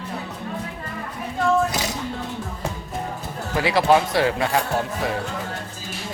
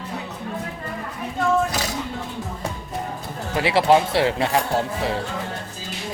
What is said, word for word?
ตัวนี้ก็พร้อมเสิร์ฟนะครับพร้อมเสิร์ฟ